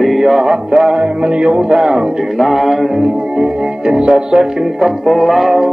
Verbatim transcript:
Be a hot time in the old town tonight. It's that second couple of